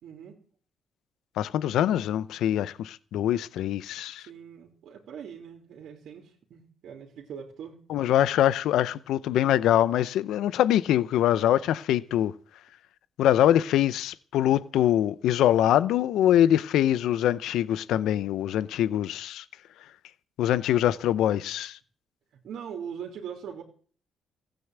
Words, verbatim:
Uhum. Faz quantos anos? Eu não sei, acho que uns dois, três. Sim, é por aí, né? É recente. A Netflix adaptou. Pô, mas eu acho, acho, acho o Pluto bem legal, mas eu não sabia que, que o Urasawa tinha feito. O Urasawa ele fez Pluto isolado ou ele fez os antigos também, os antigos, os antigos Astro Boys? Não, os antigos Astro Boy.